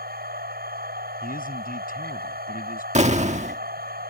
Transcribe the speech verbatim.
He is indeed terrible, but it is...